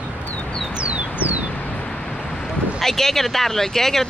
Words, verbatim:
Hay que decretarlo, hay que decretarlo.